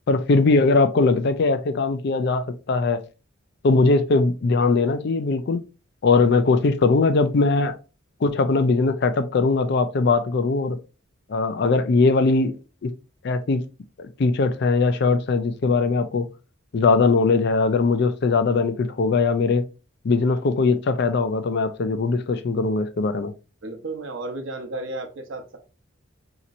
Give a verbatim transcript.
पर फिर भी अगर आपको लगता है कि ऐसे काम किया जा सकता है तो मुझे इस पे ध्यान देना चाहिए बिल्कुल। और मैं कोशिश करूंगा जब मैं कुछ अपना बिजनेस सेटअप करूंगा तो आपसे बात करूं। और अ, अगर ये वाली इस, ऐसी टी शर्ट्स हैं या शर्ट्स हैं जिसके बारे में आपको ज़्यादा नॉलेज है, अगर मुझे उससे ज़्यादा बेनिफिट होगा या मेरे बिजनेस को कोई अच्छा फायदा होगा तो मैं आपसे ज़रूर डिस्कशन करूंगा इसके बारे में। बिल्कुल, मैं और भी जानकारी आपके साथ